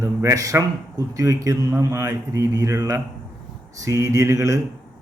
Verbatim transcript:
വിഷം കുത്തിവെക്കുന്ന രീതിയിലുള്ള സീരിയലുകൾ